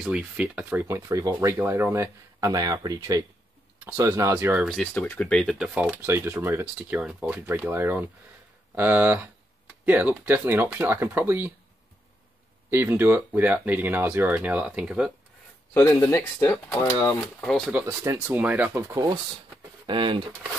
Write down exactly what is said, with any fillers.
easily fit a three point three volt regulator on there, and they are pretty cheap. So there's an R zero resistor, which could be the default, so you just remove it, stick your own voltage regulator on. Uh, yeah, look, definitely an option. I can probably even do it without needing an R zero now that I think of it. So then the next step, I, um, I also got the stencil made up, of course, and